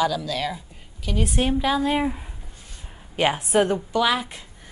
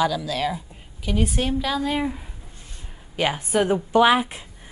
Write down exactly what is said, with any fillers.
bottom there. Can you see them down there? Yeah, so the black